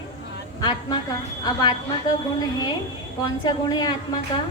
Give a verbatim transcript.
आत्मा का। अब आत्मा का गुण है, कौन सा गुण है आत्मा का?